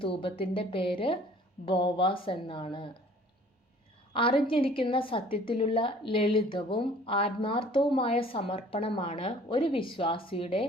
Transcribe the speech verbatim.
സ്തൂപത്തിൻ്റെ പേര് ബോവാസ് എന്നാണ്. അറിഞ്ഞിരിക്കുന്ന സത്യത്തിലുള്ള ലളിതവും ആത്മാർത്ഥവുമായ സമർപ്പണമാണ് ഒരു വിശ്വാസിയുടെ